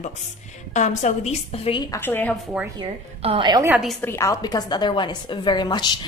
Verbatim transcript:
books. Um, so these three, actually I have four here. Uh, I only have these three out because the other one is very much